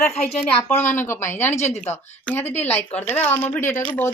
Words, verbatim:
खाई आपण मान जानी तो निहाती लाइक करदे आम भिडियो बहुत